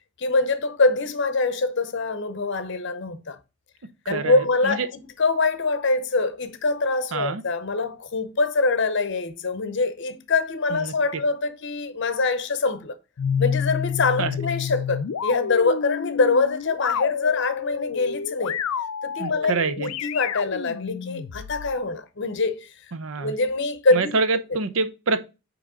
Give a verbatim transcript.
की म्हणजे तो कधीच माझ्या आयुष्यात तसा अनुभव आलेला नव्हता. खरं त्यामुळे आहे. मला म्हणजे इतकं वाईट वाटायचं, इतका त्रास हां, व्हायचा, मला खूपच रडायला यायचं. म्हणजे इतकं की मला असं वाटलं नक्कीच. होतं की माझं आयुष्य संपलं. म्हणजे जर मी चालूच अरे! नाही शकत, या दरवा कारण मी दरवाजाच्या बाहेर जर आठ महिने गेलीच नाही, तर ती मला खरं एक आहे की. भीती वाटायला लागली की आता काय होणार? म्हणजे हां. म्हणजे मी म्हणजे कधीच थोडक्यात तुमची प्रत